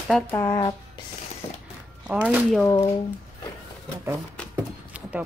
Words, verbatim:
Tataps, Oreo, ito, ito,